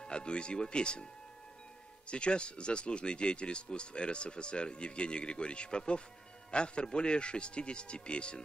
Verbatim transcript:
одну из его песен. Сейчас заслуженный деятель искусств эр эс эф эс эр Евгений Григорьевич Попов автор более шестидесяти песен.